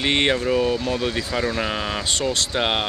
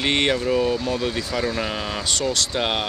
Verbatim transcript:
Lì avrò modo di fare una sosta